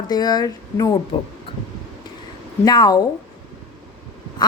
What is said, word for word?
their notebook. Now